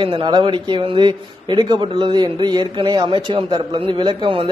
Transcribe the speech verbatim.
இந்த நடவடிக்கை வந்து எடுக்கப்பட்டுள்ளது என்று ஏற்கனவே அமைச்சகம் தரப்பிலிருந்து விளக்கம் வந்து